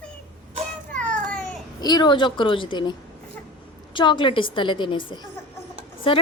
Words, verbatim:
ఈ రోజు ఒక్క రోజు తినే, చాక్లెట్ ఇస్తాలే తినేసే.